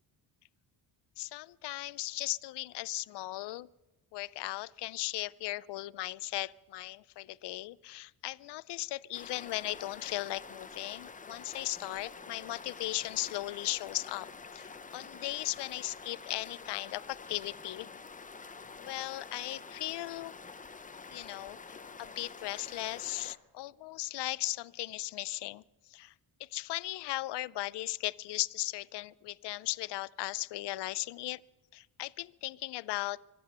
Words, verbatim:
Sometimes just doing a small workout can shift your whole mindset mind for the day. I've noticed that even when I don't feel like moving, once I start, my motivation slowly shows up. On days when I skip any kind of activity, well, I feel, you know, a bit restless, almost like something is missing. It's funny how our bodies get used to certain rhythms without us realizing it. I've been thinking about